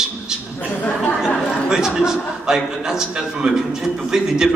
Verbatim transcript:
which is like, that's, that's from a completely different